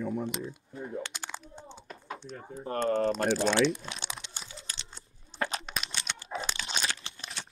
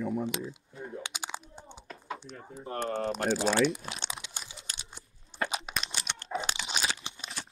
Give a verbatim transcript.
home runs here. There you go. You got there? Uh, my Ed White.